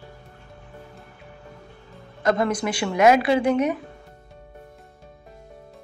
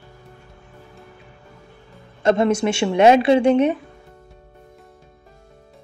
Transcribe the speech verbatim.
अब हम इसमें शिमला ऐड कर देंगे।